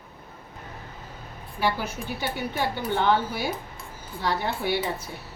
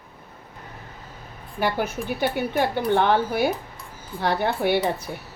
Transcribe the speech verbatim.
দেখো সুজিটা কিন্তু একদম লাল হয়ে ভাজা হয়ে গেছে।